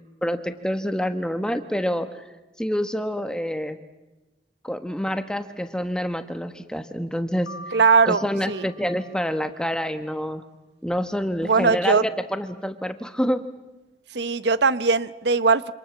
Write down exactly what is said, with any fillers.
protector solar normal, pero sí uso eh, marcas que son dermatológicas, entonces pues Claro, son sí. especiales para la cara y no, no son el Bueno, general que yo te pones en todo el cuerpo. sí, yo también de igual